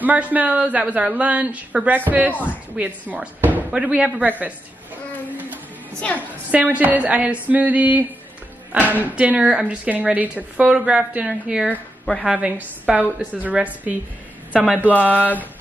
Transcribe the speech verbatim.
marshmallows. That was our lunch. For breakfast, s'mores. We had s'mores. What did we have for breakfast? Um, sandwiches. Sandwiches. I had a smoothie. Um, dinner, I'm just getting ready to photograph dinner here. We're having spout. This is a recipe. It's on my blog.